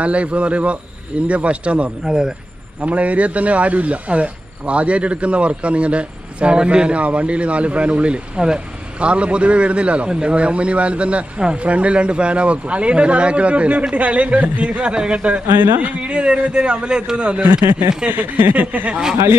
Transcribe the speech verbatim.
Life എന്ന് പറയുമ്പോൾ India ഫസ്റ്റാന്ന് പറഞ്ഞു. അതെ അതെ. നമ്മളെ ഏരിയയിൽ തന്നെ ആരുമില്ല. അതെ. അപ്പോൾ ആദ്യമായിട്ട് എടുക്കുന്ന വർക്കാണ് നിങ്ങളുടെ വണ്ടിയിൽ നാല് ഫാൻ ഉള്ളിൽ. അതെ. കാറിൽ പൊതുവെ വരുന്നില്ലല്ലോ. മിനി വാനിൽ തന്നെ ഫ്രണ്ടിൽ രണ്ട് ഫാനാ വെക്കും.